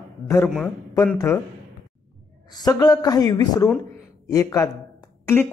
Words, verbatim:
धर्म, पंथ सगळं काही विसरून एका क्लिक